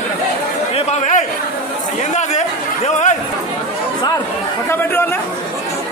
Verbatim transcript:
ఏ బాబు ఏందా అది దేవ సార్ పక్క పెట్టి వాళ్ళ